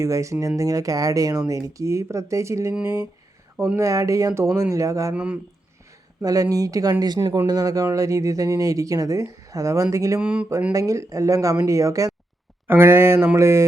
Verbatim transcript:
Guys ഇനി എന്തെങ്കിലുമൊക്കെ add ചെയ്യണമെന്ന് എനിക്ക് പ്രത്യേകിച്ച് ഇല്ലിന് ഒന്നും ആഡ് ചെയ്യാൻ തോന്നുന്നില്ല. കാരണം നല്ല നീറ്റ് കണ്ടീഷനിൽ കൊണ്ടു നടക്കാനുള്ള രീതിയിൽ തന്നെയാണ് ഇരിക്കുന്നത്. അഥവാ എന്തെങ്കിലും ഉണ്ടെങ്കിൽ എല്ലാം കമൻറ്റ് ചെയ്യുക. ഓക്കെ, അങ്ങനെ നമ്മൾ